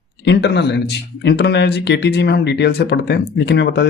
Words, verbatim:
internal energy internal energy KTG में हम detail से पढ़ते हैं, लेकिन मैं बता